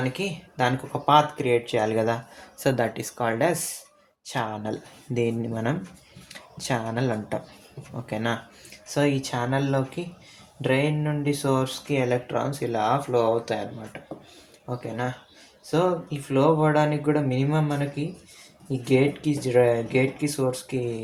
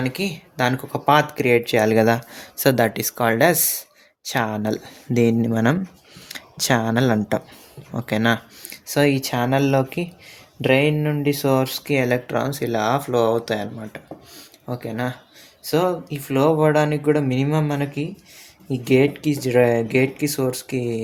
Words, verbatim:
దానికి దానికి ఒక పాత్ క్రియేట్ చేయాలి కదా. So that is called as channel. దీన్ని మనం ఛానల్ అంటాం. ఓకేనా. సో ఈ ఛానల్లోకి డ్రైన్ నుండి సోర్స్కి ఎలక్ట్రాన్స్ ఇలా ఫ్లో అవుతాయి అన్నమాట. ఓకేనా. సో ఈ ఫ్లో అవ్వడానికి కూడా మినిమం మనకి ఈ గేట్కి గేట్కి సోర్స్కి